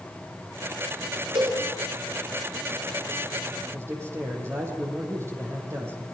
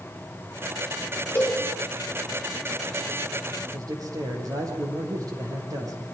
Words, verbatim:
Dick stared, his eyes grew more used to the half-dusk.